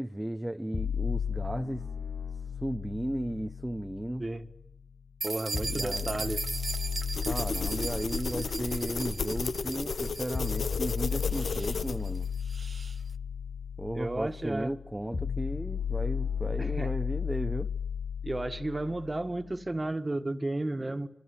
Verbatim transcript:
veja e os gases subindo e sumindo. Sim. Porra, muito e detalhe. Aí, caramba, e aí vai ser um jogo que, sinceramente, se vir desse jeito, meu mano. Porra, eu acho que eu conto que vai, vai, vai vir daí, viu? E eu acho que vai mudar muito o cenário do, do game mesmo.